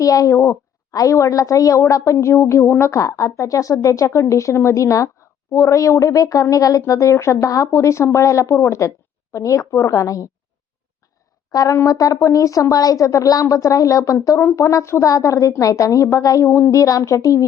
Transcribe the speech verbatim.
व्यक्ती आहे हो. आई वडिलाचा एवढा पण जीव घेऊ नका. आताच्या सध्याच्या कंडिशन मध्ये ना पोरं एवढे बेकार निघालेत ना, त्याच्यापेक्षा दहा पोरी सांभाळायला परवडतात पण एक पोर का नाही. कारण म्हातारपणी सांभाळायचं तर लांबच राहिलं, पण तरुणपणात सुद्धा आधार देत नाहीत. आणि हे बघा, ही उंदीर आमच्या टीव्ही